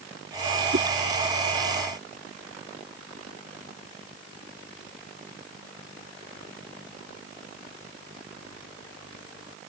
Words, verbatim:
(no speech)